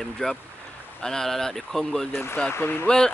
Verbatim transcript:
them drop and all of that, the Congos them start coming. Well,